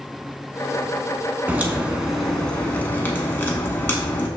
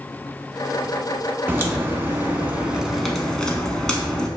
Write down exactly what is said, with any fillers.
(no speech)